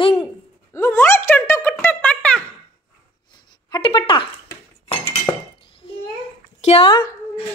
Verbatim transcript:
चंटू कुट्टू पट्टा हट्टी पट्टा क्या